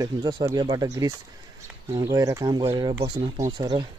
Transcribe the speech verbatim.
हुन्छ सर्बियाबाट ग्रिस गएर काम गरेर बस्न पाउँछ र